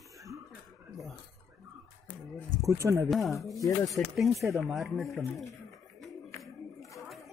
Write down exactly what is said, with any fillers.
కూర్చున్నది ఏదో సెట్టింగ్స్ ఏదో మారినట్టుంది.